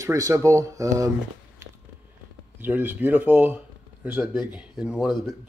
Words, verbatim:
It's pretty simple. Um, these are just beautiful. There's that big, in one of the